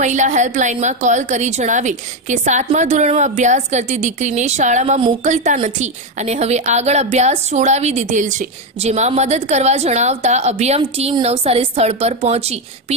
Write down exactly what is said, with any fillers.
મહિલા હેલ્પલાઇનમાં કોલ કરી જણાવેલ કે સાતમા ધોરણમાં અભ્યાસ કરતી દીકરીને શાળામાં મોકલતા નથી અને હવે આગળ અભ્યાસ છોડાવી દીધેલ છે, જેમાં મદદ કરવા જણાવતા અભિયમ ટીમ નવસારી સ્થળ પર પહોંચી